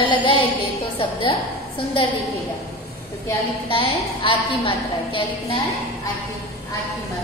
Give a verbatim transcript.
लगाएंगे तो शब्द सुंदर दिखेगा। तो क्या लिखना है? आ की मात्रा। क्या लिखना है? आ की आ की मात्रा।